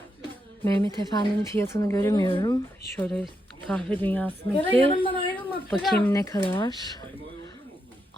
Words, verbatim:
Mehmet Efendi'nin fiyatını göremiyorum. Şöyle kahve dünyasındaki bakayım ne kadar.